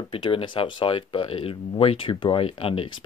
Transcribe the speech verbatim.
be doing this outside, but it is way too bright and expensive.